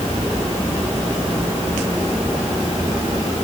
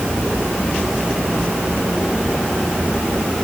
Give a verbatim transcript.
(no speech)